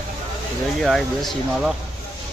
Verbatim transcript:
જોઈએ આ દેશી માલો